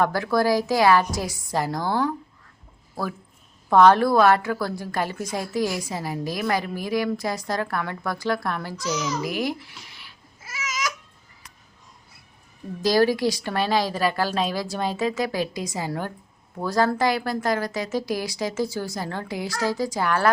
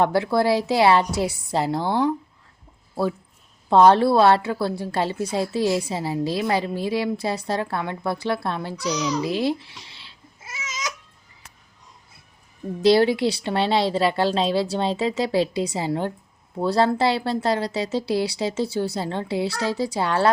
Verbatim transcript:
కొబ్బరి కూర అయితే యాడ్ చేస్తాను. పాలు వాటర్ కొంచెం కలిపేసి అయితే వేసానండి. మరి మీరేం చేస్తారో కామెంట్ బాక్స్లో కామెంట్ చేయండి. దేవుడికి ఇష్టమైన ఐదు రకాల నైవేద్యం అయితే అయితే పెట్టేశాను. పూజ అంతా అయిపోయిన తర్వాత అయితే టేస్ట్ అయితే చూశాను. టేస్ట్ అయితే చాలా